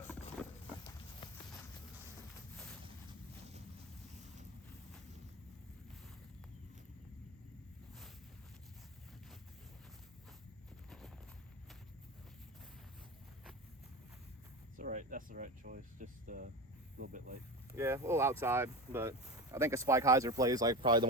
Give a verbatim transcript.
Right, that's the right choice. Just uh, a little bit late. Yeah, a little outside, but I think a spike hyzer play is like probably the